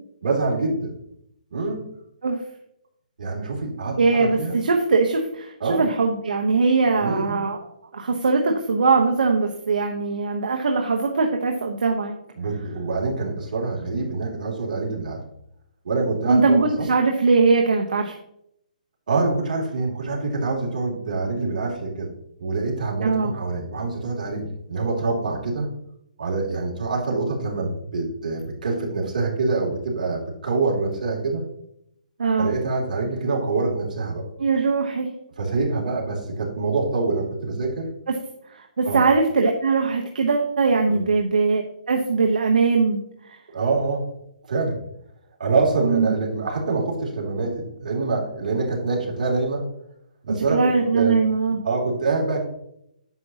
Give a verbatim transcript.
بازعل جدًا. إمم. أوف! يعني شوفي قعدت ياه! أفكّر بس فيها شُفت شوف شوف آه. الحُب، يعني هي إمم. خسّرتك صباع مثلًا بس يعني عند آخر لحظاتها كانت عايزة تقضّيها معاك. بت وبعدين كان إصرارها غريب إنّها كانت عاوزة تقعد على رجلي بالقعدة، وأنا كنت قاعد وأنت ما جوّه كنتش بالضبط. عارف ليه، هي كانت عارفة. آه، أنا ما كنتش عارف ليه، ما كنتش عارف ليه كانت عاوزة تقعد على رجلي بالعافية كده، ولقيتها عمّالة تحوم آه. حواليّا وعاوزة تقعد على رجلي، اللي هو تربّع كده وعلى يعني أنتِ عارفة القطط لمّا بت بتكلفت نَفْسها كده أو بتبقى بتكوّر نَفْسها كده، آه. فلقيتها قعدت على رجلي كده وكوّرت نَفْسها بقى، يا روحي! فسايبها بقى، بس كانت الموضوع طوّل، أنا كنت باذاكر بس بس آه. عارف تلاقيها راحت كده يعني ب إمم. بإحساس بالأمان. آه، آه، فعلًا. أنا أصلًا أنا إمم. ل حتى ما خُفتش لمّا ماتت، لإن ما لإن كانت نا شكلها نايمة، بس أنا شكلها كنت إنها نايمة، آه. آه، كنت قاعد بقى